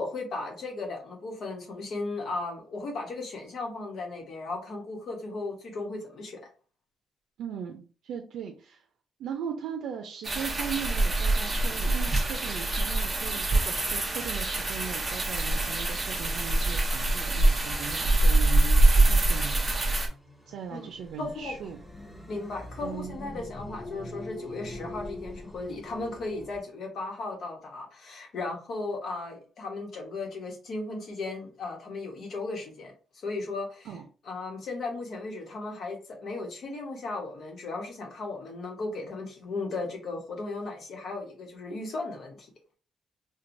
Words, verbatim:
我会把这个两个部分重新啊、呃，我会把这个选项放在那边，然后看顾客最后最终会怎么选。嗯，这对。然后它的时间方面呢，也大概确定，因为确定以前呢，所以这个确确定的时间内，包括我们从一个设定上面就考虑的那个人的人是再来就是人数。明白，客户现在的想法就是说是九月十号这一天是婚礼，他们可以在九月八号到达，然后啊、呃，他们整个这个新婚期间啊、呃，他们有一周的时间，所以说，嗯、呃，现在目前为止他们还在没有确定下，我们主要是想看我们能够给他们提供的这个活动有哪些，还有一个就是预算的问题。